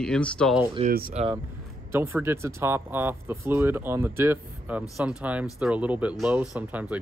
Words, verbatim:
The install is, um, don't forget to top off the fluid on the diff. Um, sometimes they're a little bit low, sometimes they